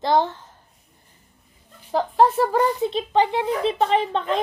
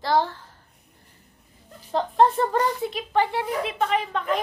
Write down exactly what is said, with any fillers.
Ah, so, sobrang sikip pa niyan, hindi pa kayo makaya.